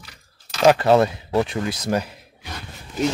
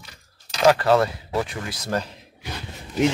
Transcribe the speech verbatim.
Tak ale počuli sme.